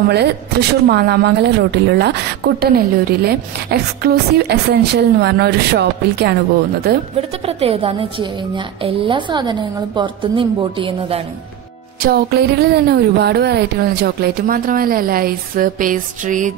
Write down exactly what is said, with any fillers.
നമ്മൾ തൃശ്ശൂർ മാന്നാമംഗലം റോഡിലുള്ള കുട്ടനെല്ലൂരിലെ exclusive essential എന്ന് പറഞ്ഞ ഒരു ഷോപ്പിലേക്കാണ് പോകുന്നത്. ഇവിടുത്തെ പ്രത്യേകത എന്ന് വെച്ച് കഴിഞ്ഞാൽ എല്ലാ സാധനങ്ങളും പുറത്തുനിന്ന് ഇമ്പോർട്ട് ചെയ്യുന്നതാണ്. ചോക്ലേറ്റുകളിൽ തന്നെ ഒരുപാട് വെറൈറ്റികളുണ്ട്. ചോക്ലേറ്റ് മാത്രമല്ല ലൈസ്, പേസ്ട്രി,